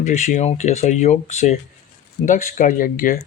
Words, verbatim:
ऋषियों के सहयोग से दक्ष का यज्ञ